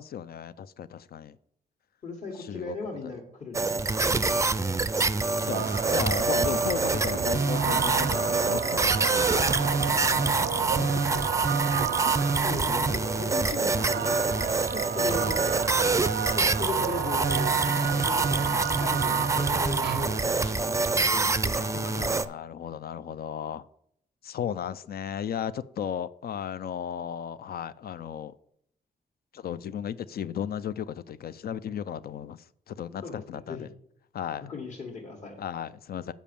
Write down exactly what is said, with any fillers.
ますよね。確かに確かに。うるさいこっち中がいればみんな国みたい。来るし。じゃあ、じゃあ、でも、でも今回その外交官の人が来るっていうのは、そうですね。そこ自体は実際に結構、結構それぞれ近いので、それぞれの方が近いので、なるほど、なるほど。そうなんですね。いや、ちょっと、あの、はい、あの、ちょっと自分が行ったチームどんな状況かちょっと一回調べてみようかなと思います。ちょっと懐かしそうですね。くなったんで。ぜひはい。確認してみてください。はい。すみません。